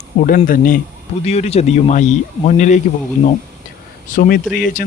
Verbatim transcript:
ഉടൻ തന്നെ പുതിയൊരു ചതിയുമായി മുന്നിലേക്ക് പോകുന്നു. സുമിത്രയെ